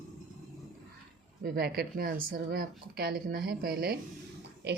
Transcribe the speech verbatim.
bracket में answer में आपको क्या लिखना है, पहले